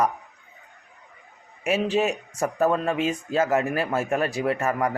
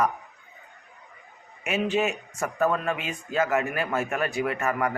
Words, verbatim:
N जे सत्तावन्न वीस या गाडीने मैताला जीवे ठार मारण्यात